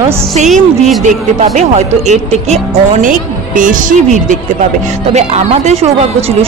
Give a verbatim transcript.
Same ভিড় দেখতে পাবে, হয়তো এর থেকে অনেক বেশি ভিড় দেখতে পাবে। তবে আমাদের সৌভাগ্য ছিল